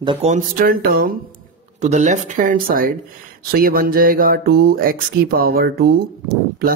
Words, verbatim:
the constant term to the left hand side, सो ये बन जाएगा टू एक्स की पावर टू प्लस